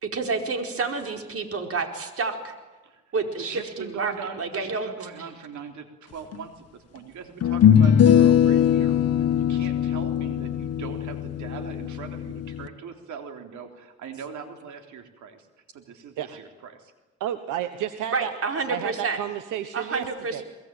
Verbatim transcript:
Because I think some of these people got stuck with the shifting market. On, like I don't. It's been going on for nine to twelve months at this point. You guys have been talking about it for over a year. You can't tell me that you don't have the data in front of you to turn to a seller and go, I know that was last year's price, but this is yeah. this year's price. Oh, I just had right, that. one hundred percent. I had that conversation one hundred percent. Yesterday.